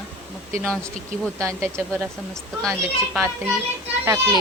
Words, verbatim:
मग ती नॉनस्टिकी होतं आणि त्याच्यावर असं मस्त कांद्याची पातही टाकली